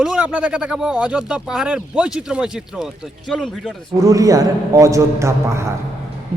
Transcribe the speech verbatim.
চলুন আপনাদেরকে দেখাবো অযোধ্যা পাহাড়ের বৈচিত্র্যময় চিত্র। তো চলুন ভিডিওটা। পুরুলিয়ার অযোধ্যা পাহাড়